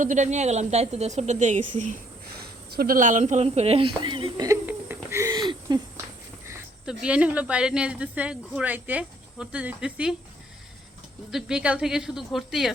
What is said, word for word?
দুটা নিয়ে গেলাম দায়িত্ব দিয়ে ছোট দিয়ে গেছি ছোট লালন পালন করে তো বিয়ানি হলো বাইরে নিয়ে যেতেছে ঘোরাইতে ঘুরতে যেতেছি বিকাল থেকে শুধু ঘুরতেই